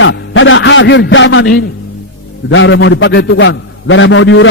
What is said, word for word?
pada akhir zaman ini. Saudara mau dipakai tukang, saudara mau diurus